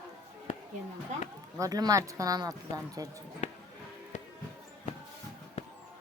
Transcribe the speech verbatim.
గొడ్లు మార్చుకున్నాను వస్తుందని చర్చి